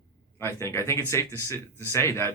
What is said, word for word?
I think. I think it's safe to, to say that